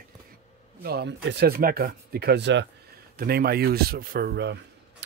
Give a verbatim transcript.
Um, it says Mecca because uh, the name I use for uh,